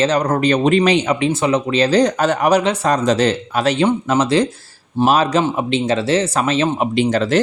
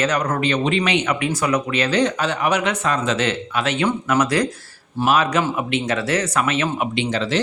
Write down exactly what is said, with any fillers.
அது அவர்களுடைய உரிமை அப்படின்னு சொல்லக்கூடியது அது அவர்கள் சார்ந்தது. அதையும் நமது மார்க்கம் அப்படிங்கிறது, சமயம் அப்படிங்கிறது